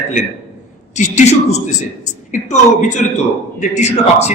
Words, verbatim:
দেখলেন টিস্যু খুঁজতেছে, একটু বিচলিত যে টিস্যুটা পাচ্ছি